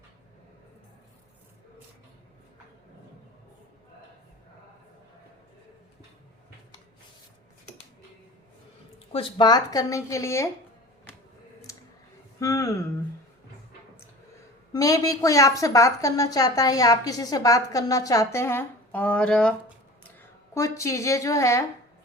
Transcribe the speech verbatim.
कुछ बात करने के लिए हम्म मे भी कोई आपसे बात करना चाहता है या आप किसी से बात करना चाहते हैं, और कुछ चीज़ें जो है